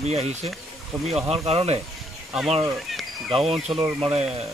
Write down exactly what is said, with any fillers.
কমি আহিছে কমি অহাৰ কাৰণে আমাৰ গাঁও অঞ্চলৰ মানে